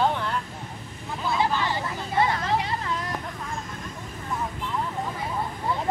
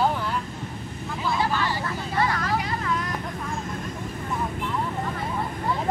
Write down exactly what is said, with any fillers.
hả?